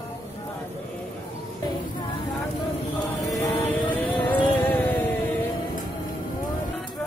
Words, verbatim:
(no speech)